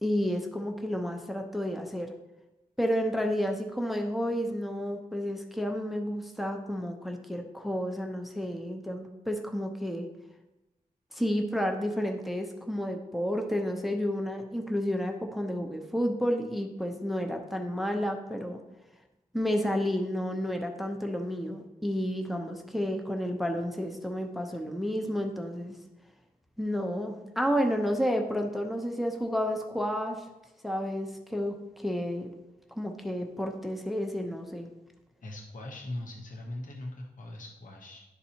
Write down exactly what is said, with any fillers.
y es como que lo más trato de hacer. Pero en realidad, así como de hobbies, no, pues es que a mí me gusta como cualquier cosa, no sé, ya, pues como que sí, probar diferentes como deportes, no sé, yo una, inclusive una época donde jugué fútbol y pues no era tan mala, pero me salí, no, no era tanto lo mío. Y digamos que con el baloncesto me pasó lo mismo, entonces no. Ah, bueno, no sé, de pronto no sé si has jugado squash, si sabes qué, qué, como qué deporte es ese, no sé. Squash, no, sinceramente nunca he jugado squash.